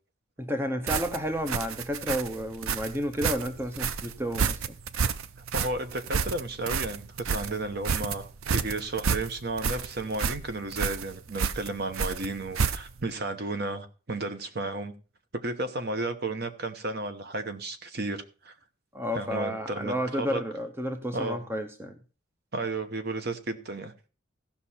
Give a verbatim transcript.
انت كان في علاقة حلوة مع الدكاترة و- والمعيدين وكده، ولا انت مثلا سبتهم مثلا؟ هو الدكاترة مش قوي يعني، الدكاترة عندنا اللي هم يجي يشرح يمشي نوعا ما، بس المعيدين كانوا لزاز يعني، كنا بنتكلم مع المعيدين وبيساعدونا وندردش معاهم. فكرة في أصلا معيدين أكبر مننا بكام سنة ولا حاجة، مش كتير. اه، يعني هو أنت لما فاللي هو تتخرج، تقدر تقدر تتواصل معاهم اه كويس يعني. أيوه بيبقوا لزاز جدا يعني.